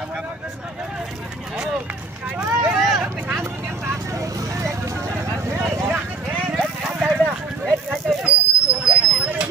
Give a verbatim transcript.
ครับ